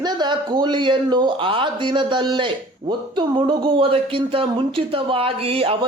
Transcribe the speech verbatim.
ದಿನದ ಕೂಲಿಯನ್ನು ಆ ದಿನದಲ್ಲೇ ಹೊತ್ತು ಮುಳುಗುವುದಕ್ಕಿಂತ ಮುಂಚಿತವಾಗಿ ಅವನು